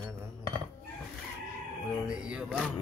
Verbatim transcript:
Iya bang.